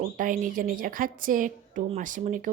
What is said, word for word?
ওটাই নিজে নিজে খাচ্ছে, একটু মাসিমণিকে